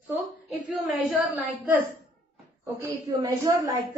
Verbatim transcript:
So if you measure like this, okay, if you measure like